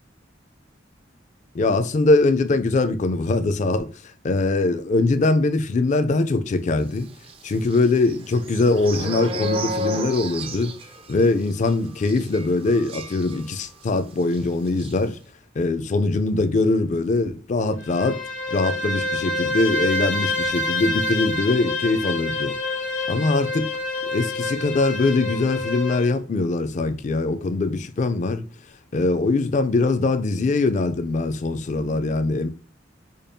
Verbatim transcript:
Ya aslında önceden güzel bir konu bu arada, sağ ol. Ee, önceden beni filmler daha çok çekerdi. Çünkü böyle çok güzel orijinal konulu filmler olurdu. Ve insan keyifle böyle atıyorum iki saat boyunca onu izler. Ee, sonucunu da görür, böyle rahat rahat rahatlamış bir şekilde, eğlenmiş bir şekilde bitirirdi ve keyif alırdı. Ama artık eskisi kadar böyle güzel filmler yapmıyorlar sanki ya. O konuda bir şüphem var. Ee, o yüzden biraz daha diziye yöneldim ben son sıralar yani.